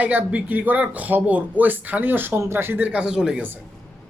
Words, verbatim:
জায়গা বিক্রি করার খবর ওই স্থানীয় সন্ত্রাসীদের কাছে চলে গেছে।